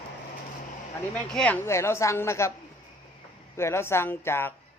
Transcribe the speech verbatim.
อันนี้แมงแข้งเอื่อยเราสั่งนะครับเอื่อยเราสั่งจาก